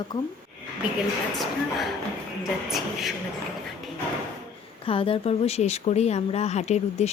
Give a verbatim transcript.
এরকম বিকেল পাঁচটা যাচ্ছি সোনাঝুরি ঘাটে। খাওয়া দাওয়ার পর্ব শেষ করেই আমরা হাটের উদ্দেশ্যে